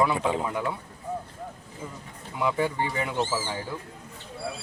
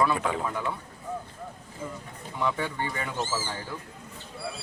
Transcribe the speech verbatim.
కోనంపల్లి మండలం. మా పేరు వి వేణుగోపాల్ నాయుడు.